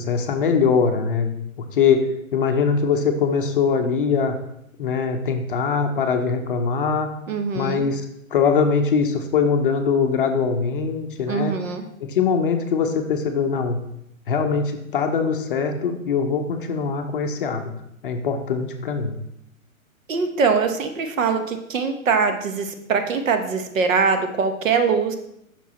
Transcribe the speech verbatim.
essa melhora, né? Porque imagino que você começou ali a, né, tentar parar de reclamar, Uhum. mas provavelmente isso foi mudando gradualmente, né? Uhum. Em que momento que você percebeu, não, realmente tá dando certo e eu vou continuar com esse hábito, é importante para mim. Então, eu sempre falo que quem tá deses pra quem tá desesperado, qualquer luz